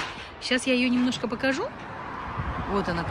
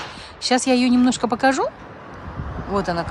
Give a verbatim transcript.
Сейчас я ее немножко покажу. Вот она.